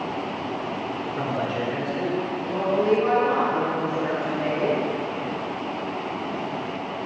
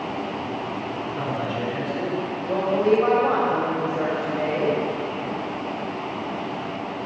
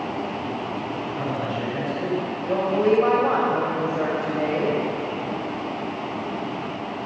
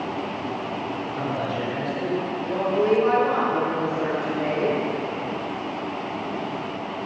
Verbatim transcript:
Don't believe I want when we start today.